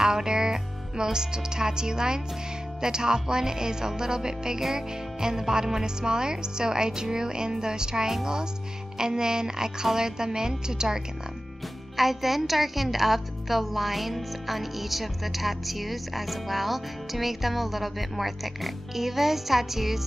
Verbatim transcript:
outermost tattoo lines. The top one is a little bit bigger and the bottom one is smaller, so I drew in those triangles and then I colored them in to darken them. I then darkened up the lines on each of the tattoos as well to make them a little bit more thicker. Eva's tattoos